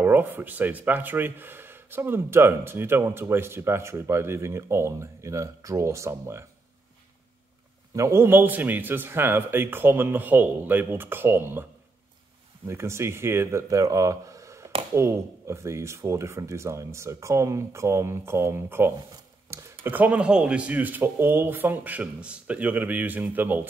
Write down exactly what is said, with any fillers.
power off, which saves battery. Some of them don't, and you don't want to waste your battery by leaving it on in a drawer somewhere. Now, all multimeters have a common hole labelled COM. And you can see here that there are all of these four different designs. So COM, COM, COM, COM. The common hole is used for all functions that you're going to be using the multimeter